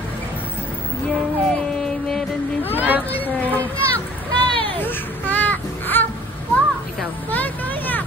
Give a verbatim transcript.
Yay! Meron din si After. Ikaw.